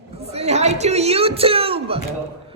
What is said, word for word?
Say hi to YouTube!